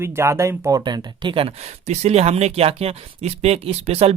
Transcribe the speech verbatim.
ज़्यादा इंपॉर्टेंट है, ठीक है ना। तो इसीलिए हमने क्या किया, इस पे एक स्पेशल